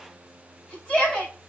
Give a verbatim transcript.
Damn it!